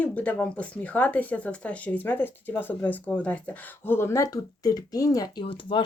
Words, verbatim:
буде вам посміхатися за все, що візьметесь, тоді вас обов'язково вдасться. Головне тут терпіння і от ваш